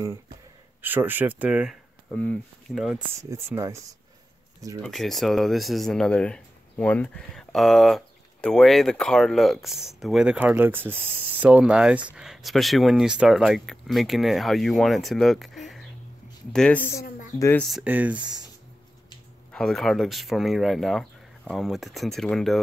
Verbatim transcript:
short shifter. Um, you know, it's it's nice. It's really okay, so, so this is another one. Uh, the way the car looks, the way the car looks is so nice, especially when you start like making it how you want it to look. This this is how the car looks for me right now, um, with the tinted windows.